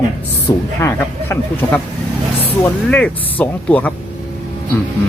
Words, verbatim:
เนี่ยศูนย์ห้าครับท่านผู้ชมครับส่วนเลขสองตัวครับอืม